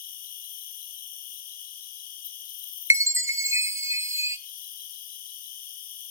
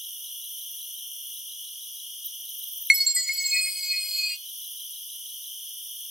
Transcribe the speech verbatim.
(no speech)